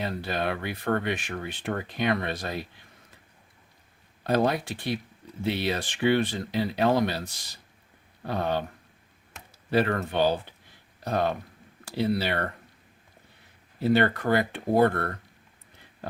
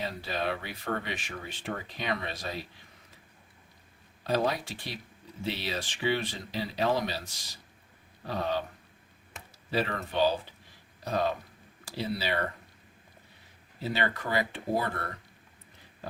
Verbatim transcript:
and uh, refurbish or restore cameras, I I like to keep the uh, screws and, and elements uh, that are involved um, in their in their correct order. Uh,